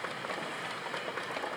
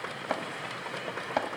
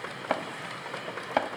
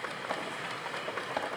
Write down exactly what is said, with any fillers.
(no speech)